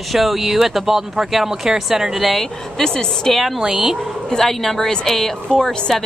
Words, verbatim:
Show you at the Baldwin Park Animal Care Center today. This is Stanley. His I D number is A four seven